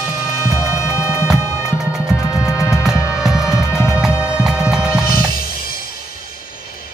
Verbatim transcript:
(no speech)